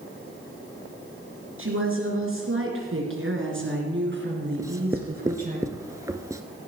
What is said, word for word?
She was of a slight figure, as I knew from the ease with which I